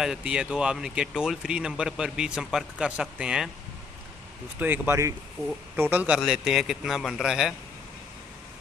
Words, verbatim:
आ जाती है, तो आप इनके टोल फ्री नंबर पर भी संपर्क कर सकते हैं। दोस्तों एक बार टोटल कर लेते हैं कितना बन रहा है।